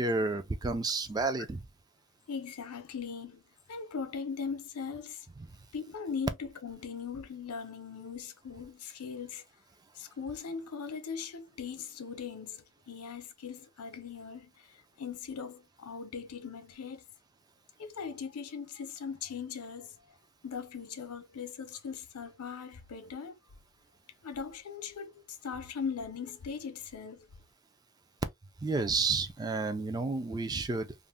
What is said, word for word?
here becomes valid. Exactly. And protect themselves. People need to continue learning new school skills. Schools and colleges should teach students A I skills earlier instead of outdated methods. If the education system changes, the future workplaces will survive better. Adoption should start from learning stage itself. Yes, and you know, we should